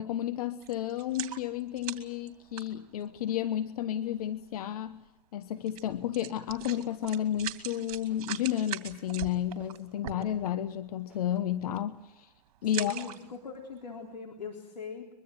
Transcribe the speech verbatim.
comunicação que eu entendi que eu queria muito também vivenciar essa questão, porque a, a comunicação ela é muito dinâmica, assim, né? Então existem várias áreas de atuação e tal. E é... Desculpa eu te interromper, eu sei